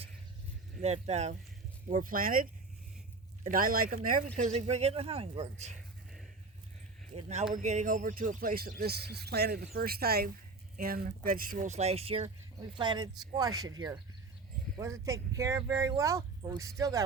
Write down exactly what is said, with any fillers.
that uh, were planted, and I like them there because they bring in the hummingbirds. And now we're getting over to a place that this was planted the first time in vegetables last year. We planted squash in here. Wasn't taken care of very well, but we still got